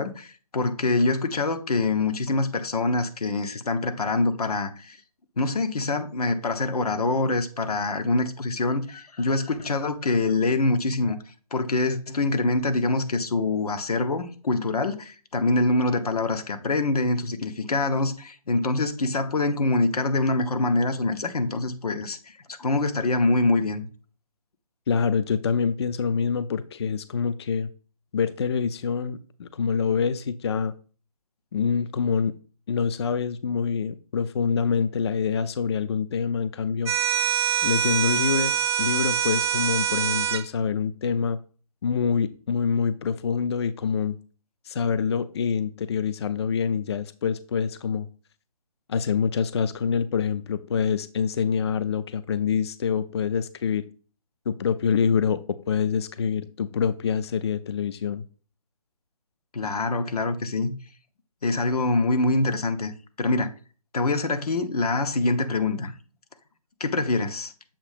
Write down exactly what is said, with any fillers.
porque yo he escuchado que muchísimas personas que se están preparando para, no sé, quizá eh, para ser oradores, para alguna exposición, yo he escuchado que leen muchísimo, porque esto incrementa, digamos que su acervo cultural, también el número de palabras que aprenden, sus significados, entonces quizá pueden comunicar de una mejor manera su mensaje, entonces pues supongo que estaría muy, muy bien. Claro, yo también pienso lo mismo porque es como que ver televisión, como lo ves y ya mm, como no sabes muy profundamente la idea sobre algún tema, en cambio, leyendo un libro, libro puedes como por ejemplo saber un tema muy, muy, muy profundo y como saberlo e interiorizarlo bien y ya después puedes como hacer muchas cosas con él. Por ejemplo, puedes enseñar lo que aprendiste o puedes escribir tu propio libro o puedes escribir tu propia serie de televisión. Claro, claro que sí. Es algo muy, muy interesante. Pero mira, te voy a hacer aquí la siguiente pregunta. ¿Qué prefieres?